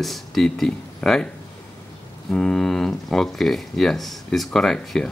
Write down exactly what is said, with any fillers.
dt, right? Mm, okay, yes, it's correct here.